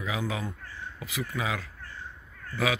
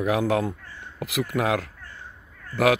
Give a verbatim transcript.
We gaan dan op zoek naar buiten.